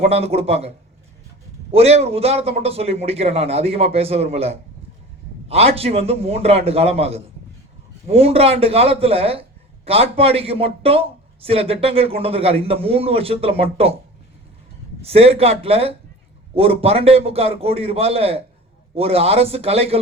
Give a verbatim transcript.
கொண்டாந்து கொடுப்பாங்க. ஒரே ஒரு உதாரணத்தை மட்டும் சொல்லி முடிக்கிறேன், நான் அதிகமாக பேச விரும்பல. ஆட்சி வந்து மூன்றாண்டு காலம் ஆகுது. மூன்றாண்டு காலத்தில் காட்பாடிக்கு மட்டும் சில திட்டங்கள் கொண்டு வந்திருக்காரு. இந்த மூணு வருஷத்தில் மட்டும் சேர்க்காட்டில் ஒரு பன்னெண்டே முக்கால் கோடி ரூபாயில் ஒரு அரசு கலைக்கல்லூரி